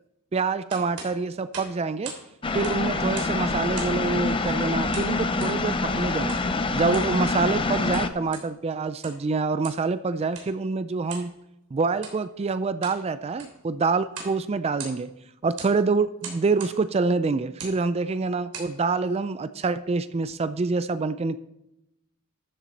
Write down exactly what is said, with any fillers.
प्याज टमाटर ये सब पक जाएंगे, फिर उनमें थोड़े से मसाले जो लोग कर देना, फिर उनको थोड़ी देर पकने दें। जब वो मसाले पक जाएँ, टमाटर प्याज सब्जियाँ और मसाले पक जाएँ, फिर उनमें जो हम बॉयल को किया हुआ दाल रहता है, वो दाल को उसमें डाल देंगे और थोड़े देर उसको चलने देंगे। फिर हम देखेंगे ना, वो दाल एकदम अच्छा टेस्ट में सब्जी जैसा बन के